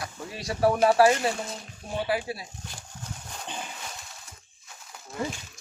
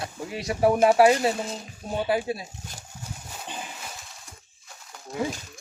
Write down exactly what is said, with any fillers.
Mag-iisang taon na tayo na nung kumuha tayo dyan eh.